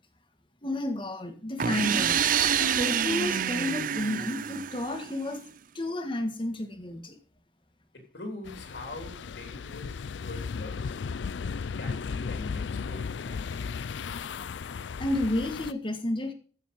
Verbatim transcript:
Oh my god, the final. Casey was friends with women who thought he was too handsome to be guilty. It proves how dangerous personal can be when used too much. And the way he represented